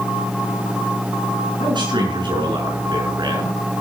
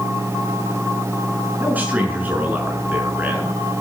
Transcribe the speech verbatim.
No strangers are allowed there, Ram.